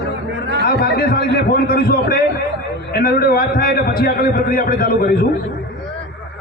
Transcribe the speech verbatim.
આ ભાગ્યશાળીને ફોન કરીશું આપણે, એના જોડે વાત થાય એટલે પછી આગળની પ્રક્રિયા આપણે ચાલુ કરીશું.